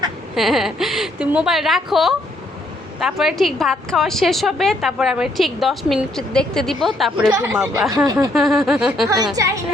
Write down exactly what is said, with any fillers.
তুমি মোবাইল রাখো, তারপরে ঠিক ভাত খাওয়া শেষ হবে, তারপরে আমি ঠিক দশ মিনিট দেখতে দিব, তারপরে ঘুমাবা।